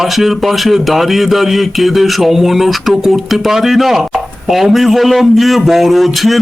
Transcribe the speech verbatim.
পাশের পাশে দাঁড়িয়ে দাঁড়িয়ে কেঁদে সময় নষ্ট করতে পারি না। আমি হলাম গিয়ে বড় ছেলে।